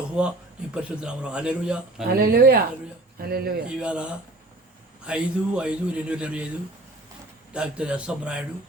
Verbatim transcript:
యెహోవా నీ పరిశుద్ధ నామములో హల్లెలూయా హల్లెలూయా హల్లెలూయా. ఇవాళ ఐదు ఐదు రెండు వేల ఇరవై ఐదు డాక్టర్ ఎస్ ఎం నాయుడు